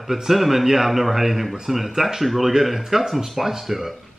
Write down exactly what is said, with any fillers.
But cinnamon, yeah, I've never had anything with cinnamon. It's actually really good, and it's got some spice to it.